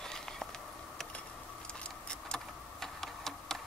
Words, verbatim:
(no speech)